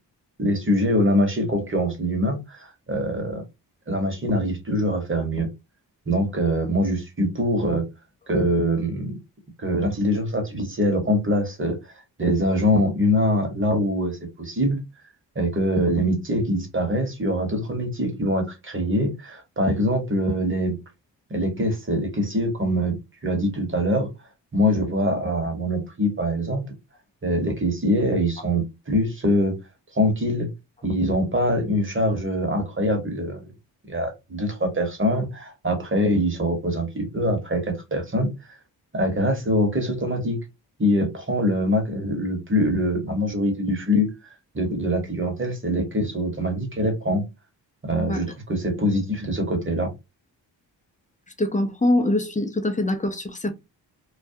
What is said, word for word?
Les sujets où la machine concurrence l'humain, euh, la machine arrive toujours à faire mieux. Donc, euh, moi, je suis pour euh, que, que l'intelligence artificielle remplace euh, les agents humains là où euh, c'est possible et que les métiers qui disparaissent, il y aura d'autres métiers qui vont être créés. Par exemple, euh, les, les caisses, les caissiers, comme euh, tu as dit tout à l'heure, moi, je vois à Monoprix, par exemple, euh, les caissiers, ils sont plus euh, tranquilles. Ils n'ont pas une charge incroyable. Il y a deux, trois personnes. Après, ils se reposent un petit peu. Après, quatre personnes. euh, grâce aux caisses automatiques qui euh, prend le, ma- le plus, le- la majorité du flux de, de la clientèle, c'est les caisses automatiques qu'elle les prend. Euh, je Ouais. trouve que c'est positif de ce côté-là. Je te comprends, je suis tout à fait d'accord sur cette